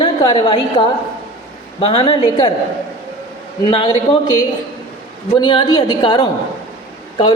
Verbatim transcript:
कार्यवाही का बहाना लेकर नागरिकों के बुनियादी अधिकारों